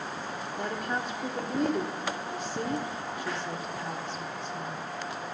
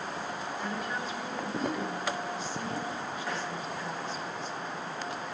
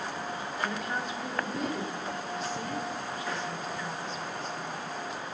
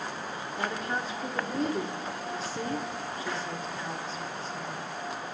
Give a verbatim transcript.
Now the cat's full of bleeding. See? She said to Alice with a smile.